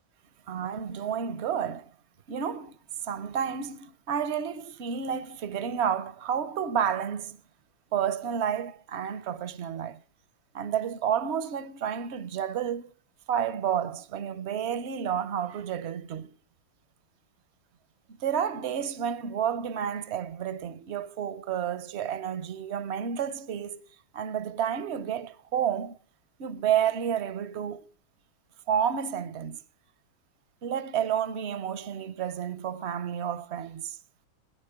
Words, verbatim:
I'm doing good. You know, sometimes I really feel like figuring out how to balance personal life and professional life. And that is almost like trying to juggle five balls when you barely learn how to juggle two. There are days when work demands everything your focus, your energy, your mental space, and by the time you get home, you barely are able to form a sentence, let alone be emotionally present for family or friends.